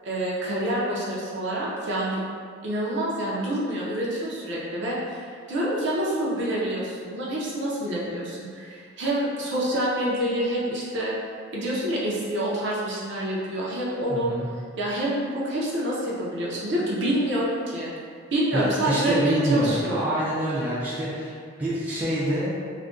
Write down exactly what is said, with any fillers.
Eee, kariyer başarısı olarak, yani, inanılmaz, yani, durmuyor, üretiyor sürekli ve diyorum ki, "Ya, nasıl bilebiliyorsun? Bunların hepsini nasıl bilebiliyorsun?" Hem sosyal medyayı hem, işte, e, diyorsun ya, izliyor, o tarz bir şeyler yapıyor. Hem Hı onu, hı. ya, hem hukuk, hepsini nasıl yapabiliyorsun? Diyorum ki, "Bilmiyorum ki. Bilmiyorum, Ya, sadece işte, öğrenmeye bilmiyorum. çalışıyorum." Aynen öyle. Yani, işte, bir şeyde